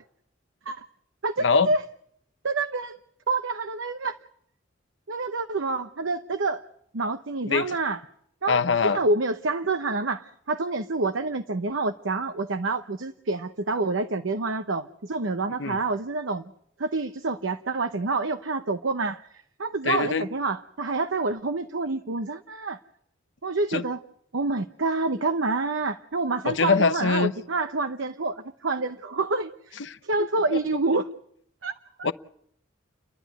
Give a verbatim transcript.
他然后在那边脱掉他的那个那个叫什么，他的那个毛巾，你知道吗？然后幸好我没有向着他的嘛，他重点是我在那边讲电话，我讲我讲到我就是给他知道我在讲电话那种，可是我没有乱到他啦，嗯、我就是那种特地就是我给他知道我在讲电话，因为我怕他走过嘛，他不知道我在讲电话，他还要在我的后面脱衣服，你知道吗？我就觉得 ，Oh my god， 你干嘛？然后我马上脱掉嘛，然后我就怕他突然间脱，突然间脱跳脱衣服。我